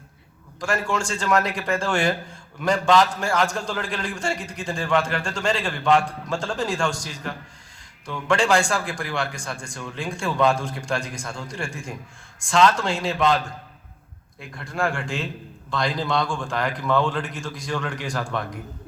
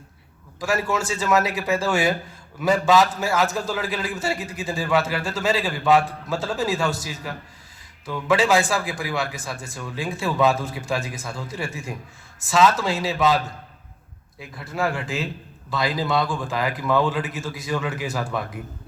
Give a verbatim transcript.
पता नहीं कौन से जमाने के पैदा हुए हैं। मैं बात में आजकल तो लड़के लड़की पता नहीं कितनी कितनी देर बात करते हैं, तो मेरे कभी बात मतलब ही नहीं था उस चीज़ का। तो बड़े भाई साहब के परिवार के साथ जैसे वो लिंक थे, वो बात उसके पिताजी के साथ होती रहती थी। सात महीने बाद एक घटना घटे, भाई ने माँ को बताया कि माँ वो लड़की तो किसी और लड़के के साथ भाग गई।